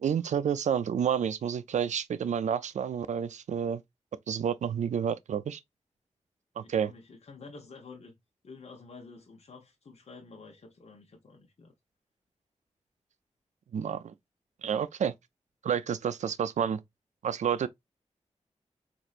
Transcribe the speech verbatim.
Interessant. Umami, das muss ich gleich später mal nachschlagen, weil ich äh, habe das Wort noch nie gehört, glaube ich. Ich auch Okay. nicht. Kann sein, dass es einfach in irgendeiner Art und Weise ist, um scharf zu beschreiben, aber ich habe es auch noch nicht, ich hab's auch noch nicht gehört. Umami. Ja, okay. Vielleicht ist das das, was man, was Leute